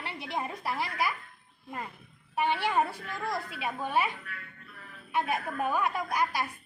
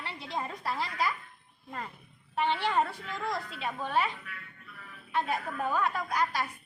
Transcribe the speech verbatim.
Jadi harus tangan kanan. Tangannya harus lurus, tidak boleh agak ke bawah atau ke atas.